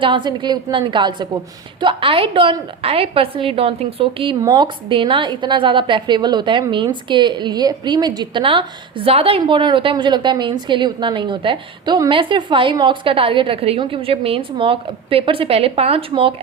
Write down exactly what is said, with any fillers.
जहाँ से निकले उतना निकाल सको। तो I don't I personally don't think so कि मॉक्स देना इतना ज़्यादा प्रेफरेबल होता है मेंस के लिए। प्री में जितना ज़्यादा इंपॉर्टेंट होता है मुझे लगता है मेंस के लिए उतना नहीं होता है। तो मैं सिर्फ फाइव मॉक्स का टारगेट रख रही हूँ कि मुझे मेंस मॉक पेपर से पहले पाँच मॉक